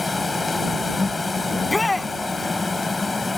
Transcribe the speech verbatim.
(no speech)